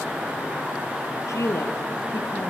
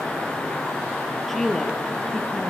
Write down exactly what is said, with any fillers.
Sheila.